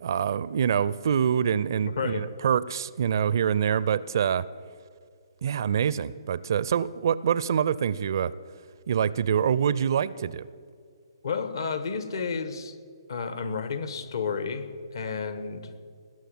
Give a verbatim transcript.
uh, you know, food and, and right. you know, perks, you know, here and there. But uh, yeah, amazing. But uh, so what, what are some other things you, uh, you like to do, or would you like to do? Well, uh, these days uh, I'm writing a story, and